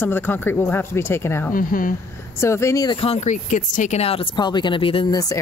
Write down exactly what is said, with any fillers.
some of the concrete will have to be taken out. Mm-hmm. So if any of the concrete gets taken out, it's probably going to be in this area.